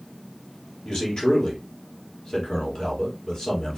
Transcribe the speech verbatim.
You see, truly, said Colonel Talbot with some emphasis.